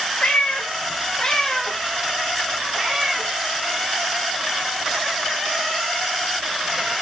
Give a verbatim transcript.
(no speech)